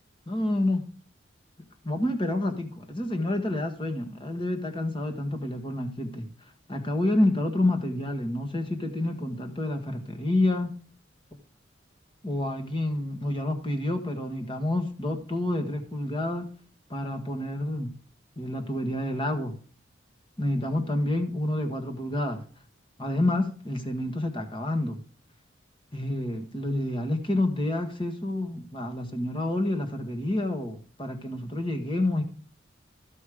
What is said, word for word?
No, no, no. Vamos a esperar un ratico. Ese señor este le da sueño. Él debe estar cansado de tanto pelear con la gente. Acá voy a necesitar otros materiales. No sé si usted tiene el contacto de la ferretería o alguien, o ya los pidió, pero necesitamos dos tubos de tres pulgadas para poner eh, la tubería del agua. Necesitamos también uno de cuatro pulgadas. Además, el cemento se está acabando. Eh, lo ideal es que nos dé acceso a la señora Oli, a la ferretería, o para que nosotros lleguemos.